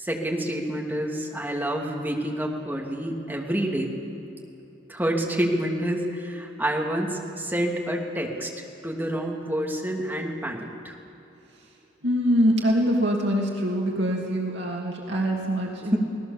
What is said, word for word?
Second statement is I love waking up early every day. Third statement is I once sent a text to the wrong person and panicked. Hmm, I think the first one is true because you are as much